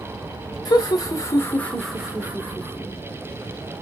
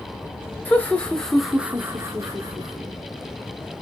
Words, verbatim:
(no speech)